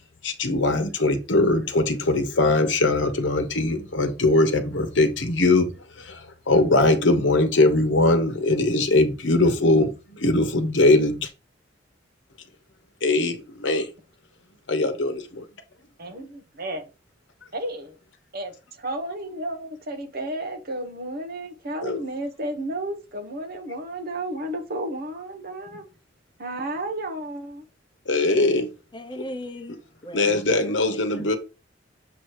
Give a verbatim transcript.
It's July the twenty-third, twenty twenty-five. Shout out to my auntie, Aunt Doris. Happy birthday to you. All right. Good morning to everyone. It is a beautiful, beautiful day. To... Amen. How y'all doing this morning? Amen. Hey, Antonio, Teddy Bear. Good morning. Callie Nasdaq Notes. Good morning, Wanda. Wonderful Wanda. Hi, y'all. Hey. Hey. NASDAQ Notes in the book.